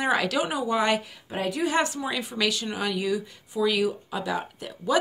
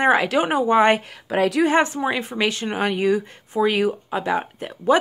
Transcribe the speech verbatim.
I don't know why, but I do have some more information on you for you about the, what